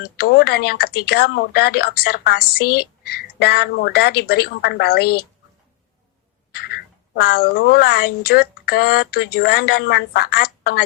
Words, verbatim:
tertentu, dan yang ketiga mudah diobservasi dan mudah diberi umpan balik. Lalu lanjut ke tujuan dan manfaat pengajaran